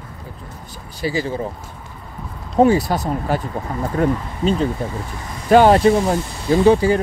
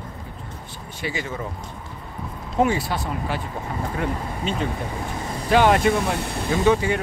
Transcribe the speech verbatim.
세계적으로 홍익 사상을 가지고 하는 그런 민족이다 그러지. 자, 지금은 영도 대교를